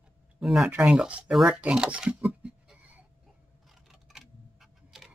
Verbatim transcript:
Not triangles, they're rectangles.